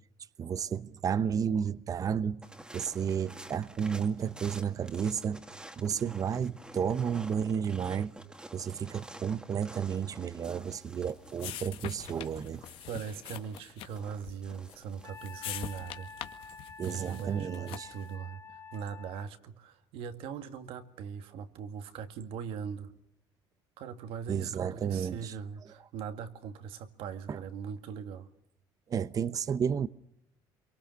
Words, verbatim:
Tipo, você tá meio irritado, você tá com muita coisa na cabeça, você vai, toma um banho de mar, você fica completamente melhor, você vira outra pessoa, né? Parece que a mente fica vazia, que você não tá pensando em nada. Exatamente. Tudo, nadar, tipo, e até onde não dá pé e falar, pô, vou ficar aqui boiando. Cara, por mais arriscado que seja, nada compra essa paz, cara, é muito legal. É, tem que saber